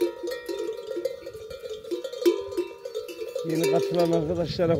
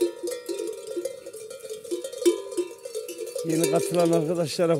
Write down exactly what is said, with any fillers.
Yeni katılan arkadaşlara